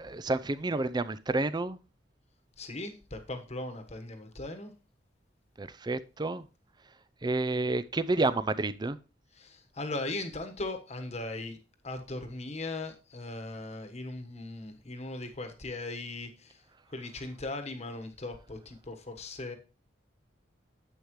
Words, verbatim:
San Firmino prendiamo il treno, Sì, per Pamplona prendiamo il treno. perfetto. E che vediamo a Madrid? Allora, io intanto andrei a dormire eh, in un- in uno dei quartieri, quelli centrali, ma non troppo, tipo forse